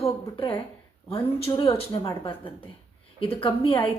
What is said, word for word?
ಹೋಗ್ಬಿಟ್ರೆ ಒಂಚೂರು ಯೋಚನೆ ಮಾಡಬಾರ್ದಂತೆ. ಇದು ಕಮ್ಮಿ ಆಯ್ತು